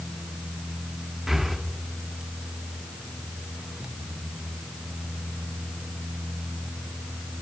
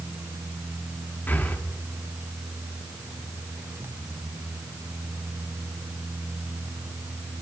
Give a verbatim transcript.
(no speech)